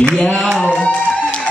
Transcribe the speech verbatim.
Yo.